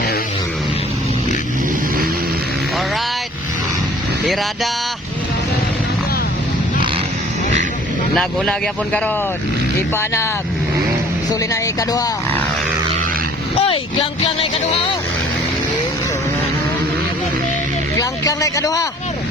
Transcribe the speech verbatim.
Alright. Irada. Nag-unag yapon karon. Ipanag. Suli na ikadua. Oy, klang-klang na ikadua oh. Klang-klang na ikadua.